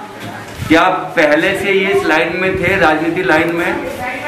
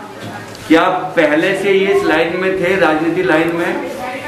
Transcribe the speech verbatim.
क्या पहले से ये इस लाइन में थे, राजनीति लाइन में?